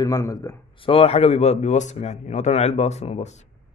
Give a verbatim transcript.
الملمس ده، بس هو حاجه بيبصم يعني، يعني هو طبعا العلبه اصلا مبصم.